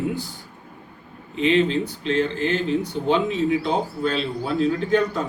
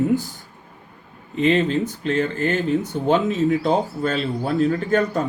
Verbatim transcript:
A wins, player A wins one unit of value. One unit కి వెళ్తాను.